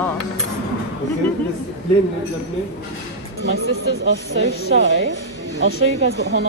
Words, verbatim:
My sisters are so shy. I'll show you guys what Hana